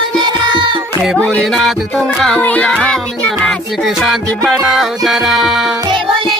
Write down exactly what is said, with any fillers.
हे भोलेनाथ तुम आओ यहाँ, मानसिक शांति बढ़ाओ जरा।